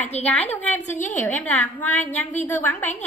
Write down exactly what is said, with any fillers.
Chị gái luôn ha, em xin giới thiệu em là Hoa, nhân viên tư vấn bán